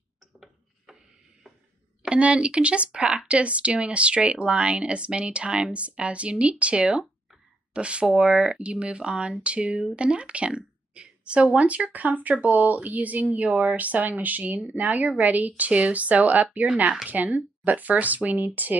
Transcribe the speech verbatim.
And then you can just practice doing a straight line as many times as you need to before you move on to the napkin. So once you're comfortable using your sewing machine, now you're ready to sew up your napkin. But first we need to